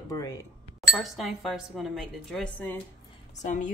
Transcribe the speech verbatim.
bread. First thing first, we're gonna make the dressing. So I'm using